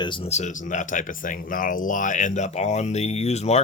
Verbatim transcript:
businesses and that type of thing. Not a lot end up on the used market.